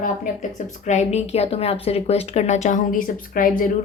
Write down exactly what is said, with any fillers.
और आपने अब तक सब्सक्राइब नहीं किया तो मैं आपसे रिक्वेस्ट करना चाहूँगी सब्सक्राइब ज़रूर